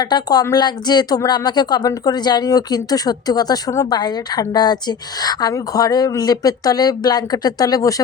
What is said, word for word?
ঠান্ডাটা কম লাগছে তোমরা আমাকে কমেন্ট করে জানিও। কিন্তু সত্যি কথা শোনো, বাইরে ঠান্ডা আছে, আমি ঘরে লেপের তলে ব্ল্যাঙ্কেটের তলে বসে